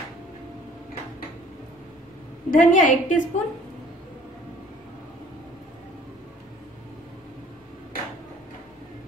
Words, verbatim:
धनिया एक टीस्पून,